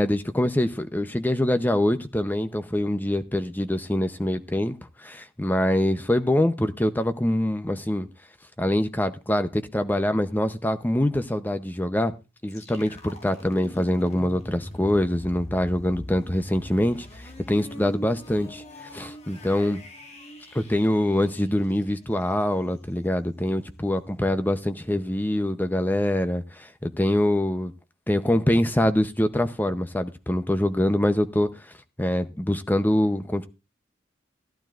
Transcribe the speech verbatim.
É, desde que eu comecei, foi- eu cheguei a jogar dia oito também, então foi um dia perdido assim nesse meio tempo, mas foi bom porque eu tava com, assim, além de, claro, claro, ter que trabalhar, mas nossa, eu tava com muita saudade de jogar, e justamente por estar também fazendo algumas outras coisas e não estar jogando tanto recentemente, eu tenho estudado bastante. Então, eu tenho, antes de dormir, visto a aula, tá ligado? Eu tenho, tipo, acompanhado bastante review da galera. Eu tenho, tenho compensado isso de outra forma, sabe? Tipo, eu não tô jogando, mas eu tô, é, buscando